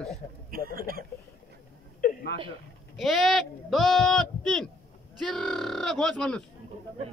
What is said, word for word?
एक दो तीन चिर घोष भन्नुस्।